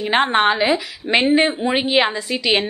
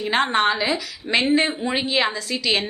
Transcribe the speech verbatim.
நாலு மென்னு முழுங்கிய அந்த சீட்டு என்ன